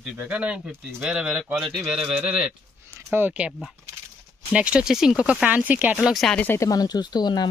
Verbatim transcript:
Fifty బేక nine fifty వేరే వేరే quality వేరే వేరే రేట్. ఓకే అబ్బా. నెక్స్ట్ వచ్చేసి ఇంకొక ఫ్యాన్సీ కేటలాగ్ శారీస్ అయితే మనం చూస్తూ ఉన్నాం.